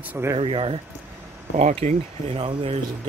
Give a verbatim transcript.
So there we are, walking, you know, there's a